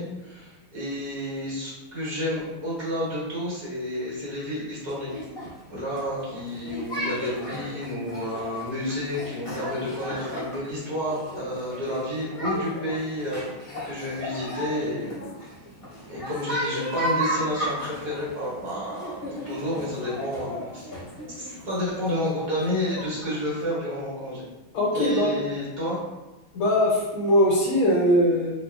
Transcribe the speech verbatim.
Et ce que j'aime au-delà de tout, c'est les villes historiques. Voilà, qui, où il y a des ruines ou un musée qui nous permet de connaître un peu l'histoire euh, de la ville ou du pays euh, que je vais visiter. Et, et comme je dis, je n'ai pas une destination préférée par, par toujours, mais ça dépend, ça dépend de mon groupe d'amis et de ce que je veux faire durant mon congé. Ok. Et bah, toi? Bah, moi aussi. Euh...